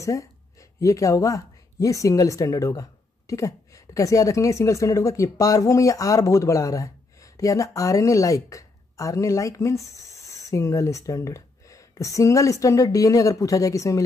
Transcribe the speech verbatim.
से ये क्या होगा, ये सिंगल स्टैंडर्ड होगा। ठीक है, तो कैसे याद रखेंगे सिंगल स्टैंडर्ड होगा कि पार्वो में ये आर बहुत बड़ा आ रहा है, तो याद ना RNA like, RNA like means single standard. तो सिंगल स्टैंडर्ड डीएनए अगर पूछा जाए किसमें मिले